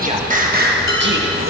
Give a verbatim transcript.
Yeah.